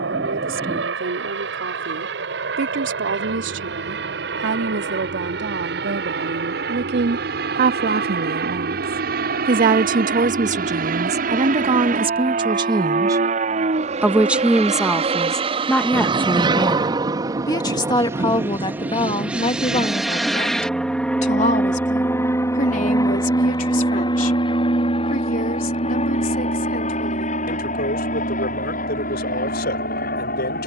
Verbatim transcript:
under the stove and ordered coffee. Victor sprawled in his chair, patting his little brown dog, Bobo, and looking half-laughingly at Max. His attitude towards Mister Jones had undergone a spiritual change, of which he himself was not yet fully aware. Beatrice thought it probable that the bell might be rung without till all was clear. Her name was Beatrice French. Her years numbered six and twenty. Interposed with the remark that it was all settled, and then